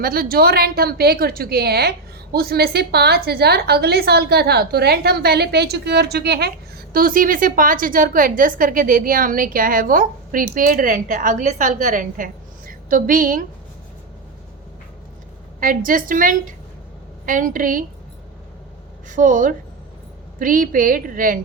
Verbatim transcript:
मतलब जो रेंट हम पे कर चुके हैं उसमें से पाँच हजार अगले साल का था, तो रेंट हम पहले पे चुके कर चुके हैं, तो उसी में से पाँच हजार को एडजस्ट करके दे दिया हमने, क्या है वो प्रीपेड रेंट है, अगले साल का रेंट है। तो being adjustment entry for prepaid rent,